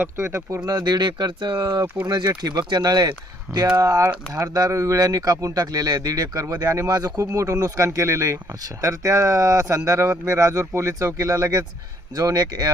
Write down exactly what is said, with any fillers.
बघतो इथं पूर्ण दीड एकरचं पूर्ण जे ठिबकच्या नळ्या आहेत त्या धारदार विळ्यांनी कापून टाकलेले आहे दीड एकर मध्ये आणि माझं खूप मोठं नुकसान केलेलं आहे. तर त्या संदर्भात मी राजूर पोलीस चौकीला लगेच जाऊन एक